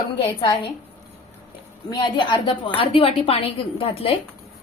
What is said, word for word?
करून घ्यायचा आहे. मी आधी अर्धा अर्धी वाटी पाणी घातलंय